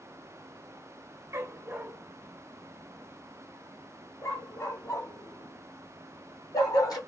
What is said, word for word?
(no speech)